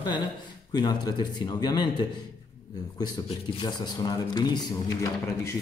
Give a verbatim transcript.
Bene, qui un'altra terzina, ovviamente eh, questo per chi già sa suonare benissimo, quindi ha praticità